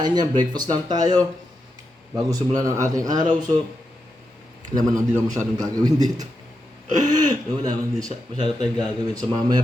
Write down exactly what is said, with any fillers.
Kanya, breakfast lang tayo bago simulan ang ating araw. So, alam mo, hindi na masyadong gagawin dito. Wala man din masyadong tayong gagawin. So, mamaya